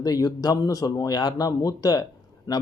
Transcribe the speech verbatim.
யுத்தம்னு சொல்லுவோம். யாருன்னா மூத்த